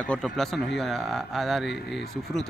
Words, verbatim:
a corto plazo nos iba a, a dar eh, su fruto.